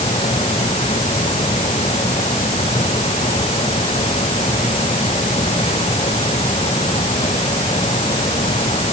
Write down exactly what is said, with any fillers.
(no speech)